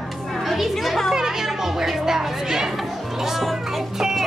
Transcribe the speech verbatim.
What kind of animal wears that? Yeah.